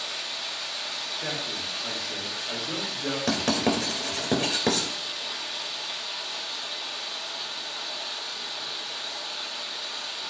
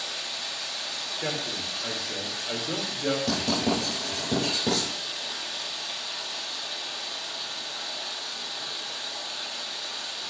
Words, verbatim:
Carefully, I said. I don't just.